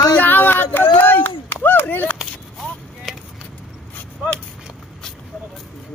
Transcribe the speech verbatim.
Dạ mà tôi ơi.